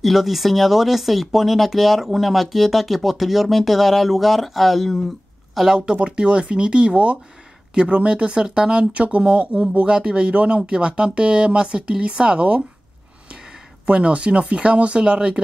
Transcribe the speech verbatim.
y los diseñadores se disponen a crear una maqueta que posteriormente dará lugar al, al auto deportivo definitivo, que promete ser tan ancho como un Bugatti Veyron, aunque bastante más estilizado. Bueno, si nos fijamos en la recreación